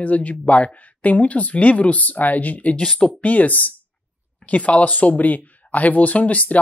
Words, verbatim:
mesa de bar. Tem muitos livros uh, de, de distopias que falam sobre a Revolução Industrial